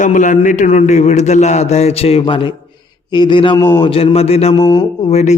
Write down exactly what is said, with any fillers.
కష్టములన్నిటి నుండి విడుదల దయచేయమని ఈ దినము జన్మదినము వెడ్డింగ్